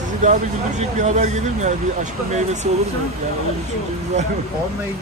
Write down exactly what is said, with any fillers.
Sizi daha da güldürecek bir haber gelir mi? Yani bir aşkın meyvesi olur mu? Yani öyle bir düşünceniz var mı? Onunla ilgili